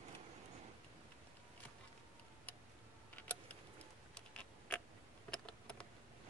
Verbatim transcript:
(no speech)